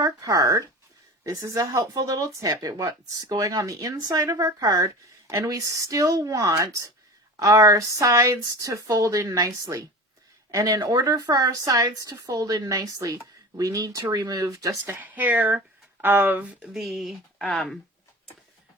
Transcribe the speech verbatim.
our card. This is a helpful little tip. It what's going on the inside of our card, and we still want our sides to fold in nicely. And in order for our sides to fold in nicely, we need to remove just a hair of the um,